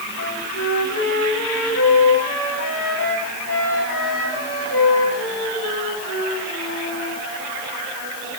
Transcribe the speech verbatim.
(no speech)